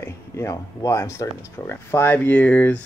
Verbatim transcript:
you know, why I'm starting this program. Five years